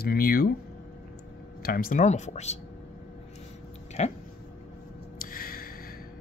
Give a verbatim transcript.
mu times the normal force. Okay.